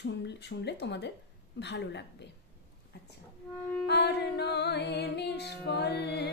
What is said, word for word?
শুনলে তোমাদের ভালো লাগবে। আচ্ছা, আর নয় নিষ্ফল